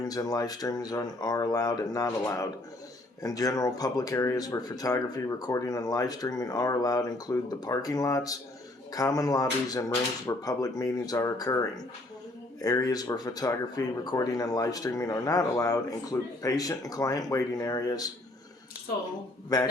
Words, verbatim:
And live streams are allowed and not allowed. In general, public areas where photography, recording, and live streaming are allowed include the parking lots, common lobbies, and rooms where public meetings are occurring. Areas where photography, recording, and live streaming are not allowed include patient and client waiting areas, so